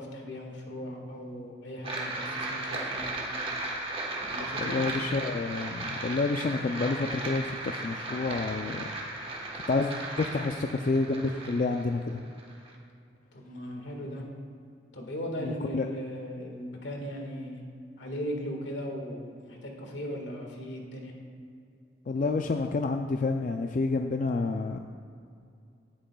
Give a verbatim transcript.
فتح بيها مشروع او اي حاجه؟ والله يا باشا والله يا باشا انا كان بقالي فتره كده بفكر في مشروع، كنت عايز افتح بس كافيه جنب الكليه عندنا كده. طب ما حلو ده. طب ايه وضع ال- الكليه ال- المكان يعني؟ عليه رجل وكده ومحتاج كافيه ولا في ايه الدنيا؟ والله يا باشا المكان عندي فاهم يعني في جنبنا